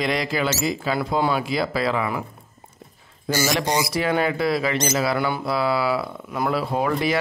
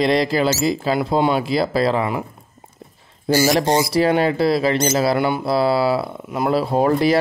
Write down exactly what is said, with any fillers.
തിരയൊക്കെ ഇളക്കി കൺഫേം ആക്കിയ പെയറാണ്. ഇത് ഇന്നലെ പോസ്റ്റ് ചെയ്യാനായിട്ട് കഴിഞ്ഞില്ല, കാരണം നമ്മൾ ഹോൾഡ് ചെയ്യാൻ